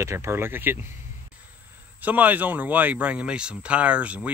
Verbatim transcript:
Sit there and purr like a kitten. Somebody's on their way bringing me some tires and wheels.